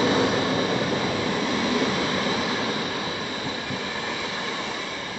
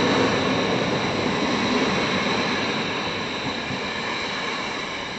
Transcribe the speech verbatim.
(no speech)